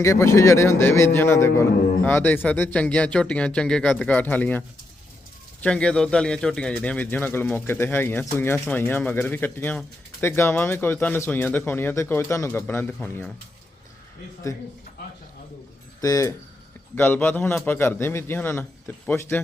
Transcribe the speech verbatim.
ਚੰਗੇ ਪਸ਼ੂ ਜਿਹੜੇ ਹੁੰਦੇ ਵੀਰ ਜੀ ਉਹਨਾਂ ਦੇ ਕੋਲ ਆਹ ਦੇਖ ਸਕਦੇ ਚੰਗੀਆਂ ਝੋਟੀਆਂ ਚੰਗੇ ਕੱਦ ਕਾਠ ਵਾਲੀਆਂ ਚੰਗੇ ਦੁੱਧ ਵਾਲੀਆਂ ਝੋਟੀਆਂ ਜਿਹੜੀਆਂ ਵੀਰ ਜੀ ਉਹਨਾਂ ਕੋਲ ਮੌਕੇ ਤੇ ਹੈਗੀਆਂ ਸੂਈਆਂ ਸਵਾਈਆਂ ਮਗਰ ਵੀ ਕੱਟੀਆਂ ਤੇ ਗਾਵਾਂ ਵੀ ਕੋਈ ਤੁਹਾਨੂੰ ਸੂਈਆਂ ਦਿਖਾਉਣੀਆਂ ਤੇ ਕੋਈ ਤੁਹਾਨੂੰ ਗੱਬਣਾ ਦਿਖਾਉਣੀਆਂ ਤੇ ਤੇ ਗੱਲਬਾਤ ਹੁਣ ਆਪਾਂ ਕਰਦੇ ਹਾਂ ਵੀਰ ਜੀ ਉਹਨਾਂ ਨਾਲ ਤੇ ਪੁੱਛਦੇ